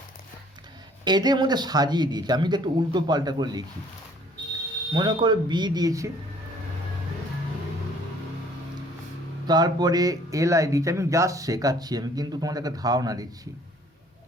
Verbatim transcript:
এদের মধ্যে সাজিয়ে দিয়েছি। আমি তো একটু উল্টো পাল্টা করে লিখি। মনে করো বি দিয়েছি, তারপরে এল আই দিচ্ছি। আমি জাস্ট শেখাচ্ছি, আমি কিন্তু তোমাদেরকে ধারণা দিচ্ছি।